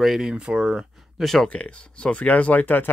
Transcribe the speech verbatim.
waiting for the showcase. So if you guys like that type